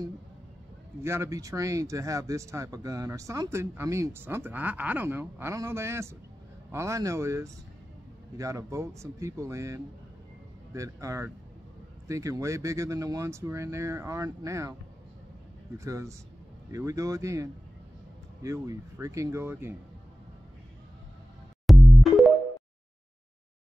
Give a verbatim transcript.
You got to be trained to have this type of gun or something. I mean, something. I, I don't know. I don't know the answer. All I know is you got to vote some people in that are thinking way bigger than the ones who are in there are now. Because here we go again. Here we freaking go again.